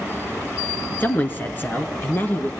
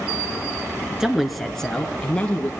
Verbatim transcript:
Someone said so, and that he would